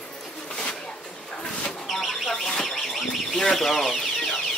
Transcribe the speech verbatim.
应该多少？